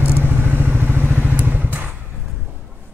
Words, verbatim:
(no speech)